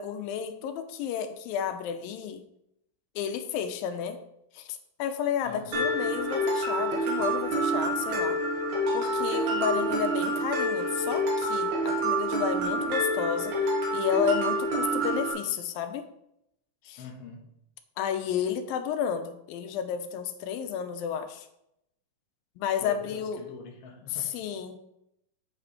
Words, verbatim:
gourmet, tudo que, é, que abre ali, ele fecha, né? Aí eu falei, ah, daqui um mês vai fechar, daqui um ano vai fechar, sei lá. Porque o Bahrein ele é bem carinho, só que a comida de lá é muito gostosa e ela é muito custo-benefício, sabe? Uhum. Aí ele tá durando, ele já deve ter uns três anos, eu acho. Mas Meu Deus, que abriu, dure. sim.